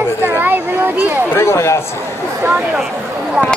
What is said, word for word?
Dai, veloce. Prego ragazzi.